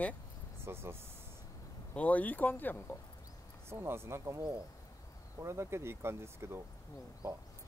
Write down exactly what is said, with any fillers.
ね。そうそうそう。ああ、いい感じやんか。そうなんです。なんかもうこれだけでいい感じですけど、もうやっぱ